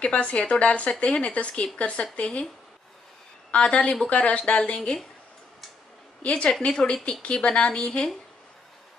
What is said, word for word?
आपके पास है तो डाल सकते हैं, नहीं तो स्किप कर सकते हैं। आधा नींबू का रस डाल देंगे। ये चटनी थोड़ी तीखी बनानी है।